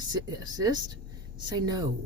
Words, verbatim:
assist? Say no.